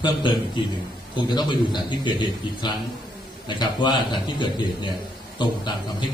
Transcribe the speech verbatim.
เพิ่มเติมอีกทีหนึ่งคงจะต้องไปดูสถานที่เกิดเหตุอีกครั้งนะครับว่าสถานที่เกิดเหตุเนี่ยตรงตามคำให้